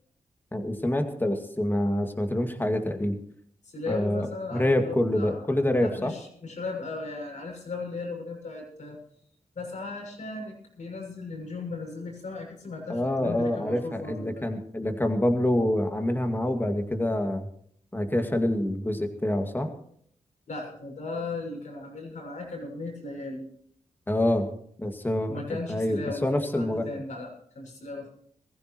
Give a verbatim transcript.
يعني سمعت ده بس ما سمعتلهمش حاجة تقريبا. سلام آه مثلا، راب، عندهم كل ده بتاع. كل ده راب لا صح؟ مش مش راب قوي يعني. عارف سلام اللي هي الأغنية بتاعت بس عشانك بينزل النجوم بنزل لك سما؟ أكيد سمعتها في اه الترند اللي كان اه مشهور عارفها، اللي الفترة دي. كان اللي كان بابلو عاملها معاه، وبعد كده بعد كده شال الجزء بتاعه صح؟ لا ده, ده اللي كان عاملها معاه كان أغنية ليالي. اه بس ما هو كانش ايوه، بس سلاوي هو نفس خالص، حد المغني. تاني. لا لا ما كانش سلاوي خالص.